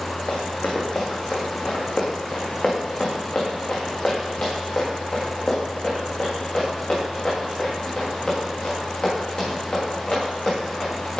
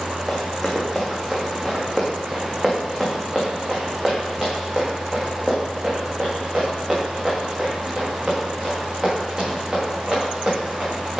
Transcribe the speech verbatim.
(no speech)